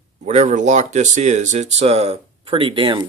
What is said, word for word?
whatever lock this is, it's uh, pretty damn